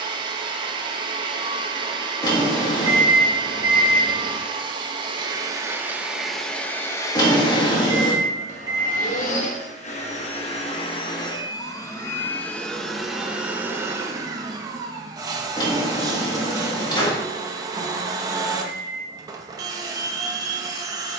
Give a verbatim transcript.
(no speech)